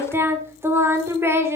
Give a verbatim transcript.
Down the laundry